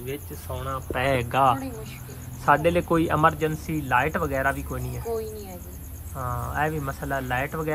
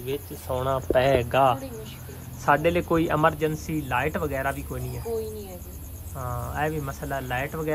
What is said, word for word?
ਵਿੱਚ ਸੌਣਾ ਪਏਗਾ। ਸਾਡੇ ਲਈ ਕੋਈ ਐਮਰਜੈਂਸੀ ਲਾਈਟ ਵਗੈਰਾ ਵੀ ਕੋਈ ਨਹੀਂ ਹੈ, ਕੋਈ ਨਹੀਂ ਹੈ ਜੀ। हाँ, यह भी मसला लाइट वगैरह